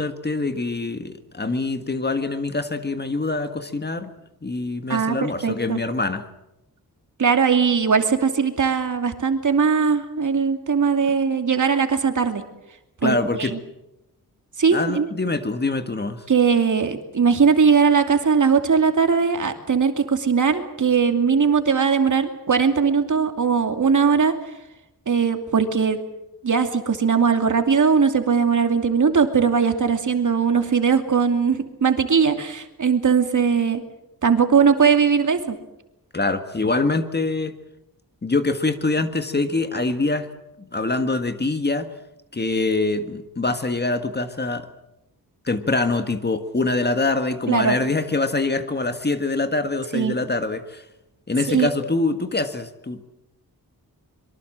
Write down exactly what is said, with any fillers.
de que a mí tengo alguien en mi casa que me ayuda a cocinar y me hace Ah, el almuerzo, que es mi perfecto. hermana. Claro, ahí igual se facilita bastante más el tema de llegar a la casa tarde. Claro, porque... Porque, Ah, sí, no, dime. dime tú, dime tú nomás. Que imagínate llegar a la casa a las ocho de la tarde, a tener que cocinar, que mínimo te va a demorar cuarenta minutos o una hora, eh, porque ya si cocinamos algo rápido uno se puede demorar veinte minutos, pero vaya a estar haciendo unos fideos con mantequilla, entonces tampoco uno puede vivir de eso. Claro, igualmente yo que fui estudiante sé que hay días, hablando de ti ya, que vas a llegar a tu casa temprano, tipo una de la tarde, y como van a haber Claro, días que vas a llegar como a las siete de la tarde o seis de la sí, tarde. En ese caso, sí. ¿tú, tú qué haces? ¿Tú